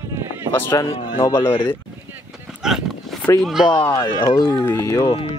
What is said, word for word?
First run no பால்ல வருது. Free பால். ஐயோ